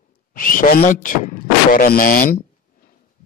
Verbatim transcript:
So much for a man.